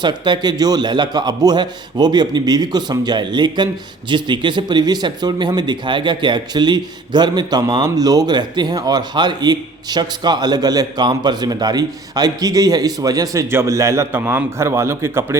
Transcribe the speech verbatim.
सकता है कि जो लैला का अब्बू है वो भी अपनी बीवी को समझाए, लेकिन जिस तरीके से प्रीवियस एपिसोड में हमें दिखाया गया कि एक्चुअली घर में तमाम लोग रहते हैं और हर एक शख्स का अलग अलग काम पर जिम्मेदारी आयद की गई है, इस वजह से जब लैला तमाम घर वालों के कपड़े